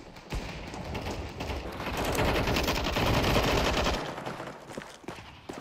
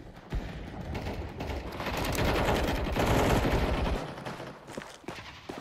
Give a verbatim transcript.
(no speech)